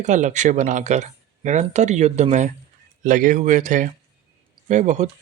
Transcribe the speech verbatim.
का लक्ष्य बनाकर निरंतर युद्ध में लगे हुए थे। वे बहुत